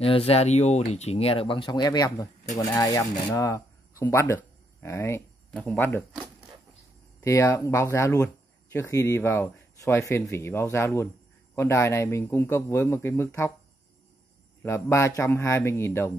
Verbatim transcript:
radio thì chỉ nghe được bằng sóng ép em thôi, thế còn a em là nó không bắt được. Đấy, nó không bắt được. Thì cũng báo giá luôn, trước khi đi vào xoay phên vỉ báo giá luôn. Con đài này mình cung cấp với một cái mức thóc là ba trăm hai mươi nghìn đồng